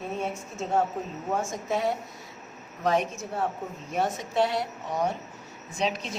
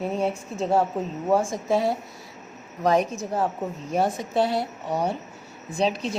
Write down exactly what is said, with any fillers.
यानी एक्स की जगह आपको यू आ सकता है, वाई की जगह आपको वी आ सकता है और जेड की जगह